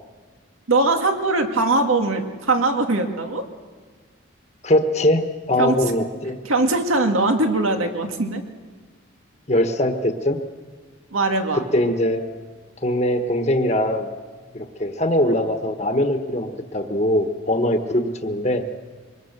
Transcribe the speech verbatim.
너가 사부를 방화범을 방화범이었다고? 그렇지. 방화범이었지. 경찰차는 너한테 불러야 될 것 같은데? 열 살 때쯤? 말해봐. 그때 이제 동네 동생이랑 이렇게 산에 올라가서 라면을 끓여 먹겠다고 버너에 불을 붙였는데